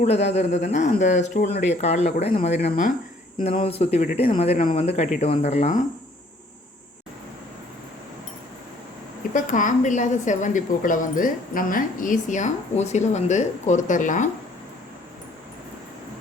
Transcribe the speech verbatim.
Stool ஏதாவது இருந்ததுன்னா அந்த ஸ்டூலினுடைய காலில் கூட இந்த மாதிரி நம்ம இந்த நூல் சுற்றி விட்டுட்டு இந்த மாதிரி நம்ம வந்து கட்டிட்டு வந்துடலாம். இப்போ காம்பு இல்லாத செவ்வந்தி பூக்களை வந்து நம்ம ஈஸியாக ஊசியில் வந்து கோர்த்தரலாம்.